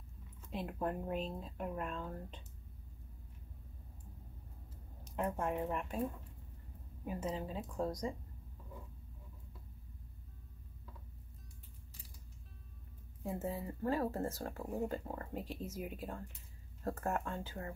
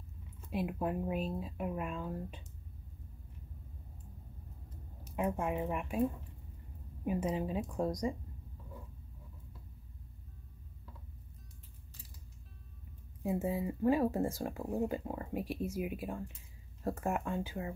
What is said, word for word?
and one ring around our wire wrapping, and then I'm going to close it. And then I'm going to open this one up a little bit more, make it easier to get on. Hook that onto our